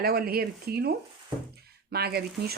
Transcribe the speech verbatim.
الحلاوه اللي هي بالكيلو ما عجبتنيش